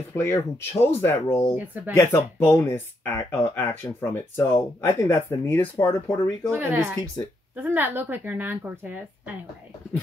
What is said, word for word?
player who chose that role gets a, gets a bonus ac uh, action from it. So I think that's the neatest part of Puerto Rico, and that. This keeps it. Doesn't that look like Hernan Cortez? Anyway.